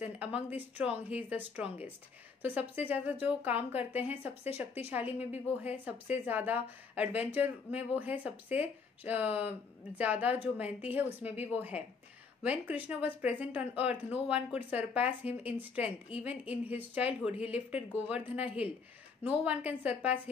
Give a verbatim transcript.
then among the strong he is the strongest. तो सबसे ज़्यादा जो काम करते हैं, सबसे शक्तिशाली में भी वो है, सबसे ज़्यादा एडवेंचर में वो है, सबसे ज़्यादा जो मेहनती है उसमें भी वो है. When Krishna was present on earth, no one could surpass him in strength. Even in his childhood, he lifted Govardhana hill. No one can surpass him